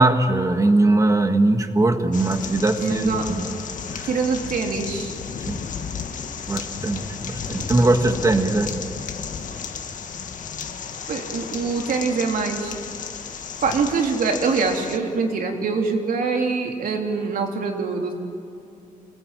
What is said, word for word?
eh, em nenhuma, em nenhum desporto, em nenhuma atividade física. Não. Tirando o ténis. Gosto de ténis, gosto de ténis. Também gostas de ténis, é? O, o ténis é mais. Pá, nunca joguei. Aliás, eu, mentira, eu joguei uh, na altura do, do